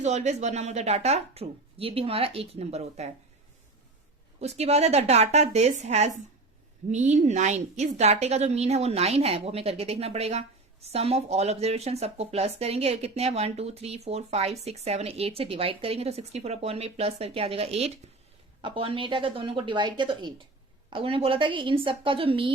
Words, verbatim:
Is always one number the data true, ये भी हमारा एक ही नंबर होता है। उसके बाद है the data this has mean nine, इस डाटे का जो मीन है वो नाइन है, वो हमें करके देखना पड़ेगा। सम ऑफ ऑल ऑब्जर्वेशन, सबको प्लस करेंगे, कितने हैं one two three four five six seven eight से डिवाइड करेंगे तो सिक्सटी फोर अपॉन में प्लस करके आ जाएगा एट अपॉन में एट, अगर दोनों को डिवाइड किया तो एट। अब उन्होंने बोला था कि इन सबका जो मीन